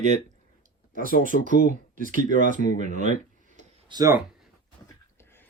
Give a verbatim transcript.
get. That's also cool. Just keep your ass moving, alright? So,